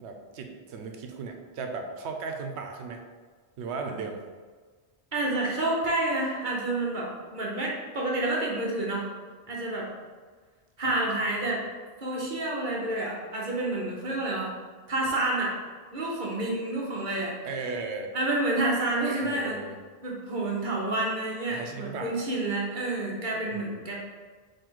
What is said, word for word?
แบบจิตสำนึกคิดคุณเนี่ยจะแบบเข้าใกล้คนป่าขึ้นไหมหรือว่าเหมือนเดิมอาจจะเข้าใกล้นะอาจจะแบบเหมือนไม่ปกติแล้วก็ติดมือถือเนาะอาจจะแบบห่างหายจากโซเชียลอะไรไปเลยอ่ะอาจจะเป็นเหมือนเขาเรียกว่าอะไรวะทาซานอ่ะลูกของลิงลูกของอะไรอ่ะเอออาจเป็นเหมือนทาซานไม่ใช่ไหมแบบโผล่เถาวัลย์อะไรเงี้ยเหมือนคุ้นชินแล้วเออกลายเป็นเหมือนแก